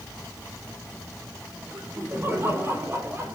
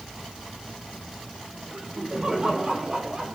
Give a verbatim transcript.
(no speech)